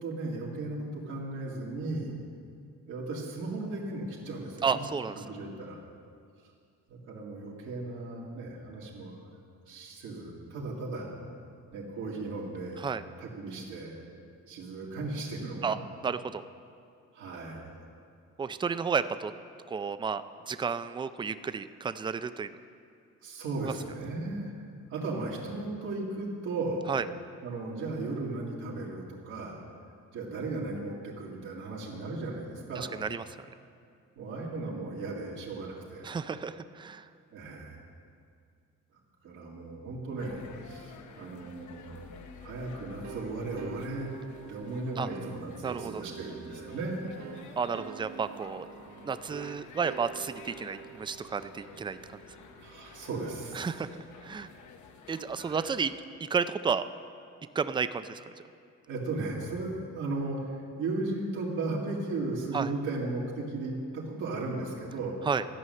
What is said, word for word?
とね、余計なこと考えずに、で、私スマホの電源も切っちゃうんですよあ、ね、そうなんすか。スタジオ行ったら。だからもう余計なね、話もせず、ただただ、ね、コーヒー飲んで、はい。焚き火して、静かにしてるのがあ、なるほど。はい。こうひとりの方がやっぱとこう、まあ、時間をこうゆっくり感じられるというそうですね。あとはまあ、人と行くと、はい。あの、じゃあ夜何食べるとか、じゃあ誰が何持ってくみたいな話になるじゃないですか。確かになりますよね。もうああいうのがもう嫌でしょうがなくて。ええ。だからもうほんとね、あの、早く夏終われ終われって思いながあ、らいつも夏をなるほど。過ごしてるんですよね。あ、なるほど、じゃ、やっぱこう、夏はやっぱ暑すぎていけない、虫とか出ていけないって感じですか？そうです。え、じゃあ、その夏に行かれたことはいっかいもない感じですかね、じゃあ。えっとね、それ、あの、友人とバーベキューするはい。みたいな目的で行ったことはあるんですけどはい。